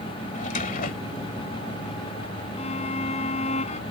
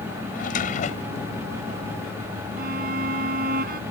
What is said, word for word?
(no speech)